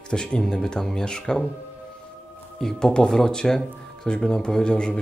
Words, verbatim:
ktoś inny by tam mieszkał i po powrocie ktoś by nam powiedział, żeby